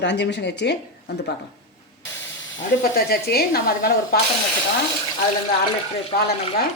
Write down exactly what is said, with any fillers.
ஒரு அஞ்சு நிமிஷம் கழிச்சு வந்து பார்க்கலாம். அடுப்பு பற்ற வச்சாச்சு. நம்ம அது மேலே ஒரு பாத்திரம் வச்சுட்டோம். அதில் இந்த அரை லிட்டரு பாலை நம்ம